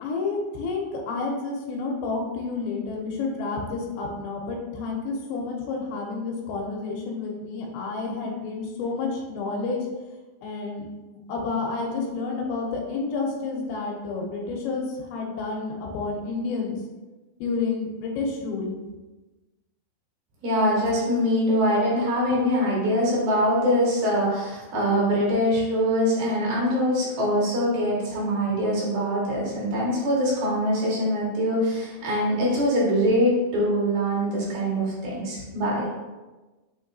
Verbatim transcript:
I think I'll just, you know, talk to you later. We should wrap this up now. But thank you so much for having this conversation with me. I had gained so much knowledge, and about I just learned about the injustice that uh, Britishers had done upon Indians during British rule. Yeah, just me too. I didn't have any ideas about this uh, uh, British rules, and I'm just also get some ideas about this. And thanks for this conversation with you. And it was a great to learn this kind of things. Bye.